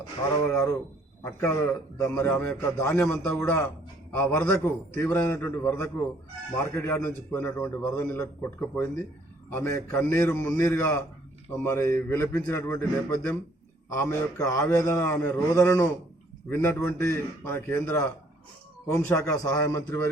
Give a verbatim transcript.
కారవ గారు అక్క మరి ఆమె యొక్క ధాన్యం అంతా కూడా ఆ వరదకు తీవ్రమైనటువంటి వరదకు మార్కెట్ యార్డ్ నుంచి పోయినటువంటి వరద నీళ్ళకు కొట్టుకుపోయింది. ఆమె కన్నీరు మున్నీరుగా మరి విలపించినటువంటి నేపథ్యం, ఆమె యొక్క ఆవేదన ఆమె రోదనను విన్నటువంటి మన కేంద్ర హోంశాఖ సహాయ మంత్రి